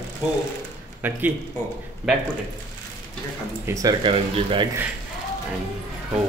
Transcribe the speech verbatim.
हो नक्की. हो बॅग कुठे? हे सर करंजी बॅग आणि हो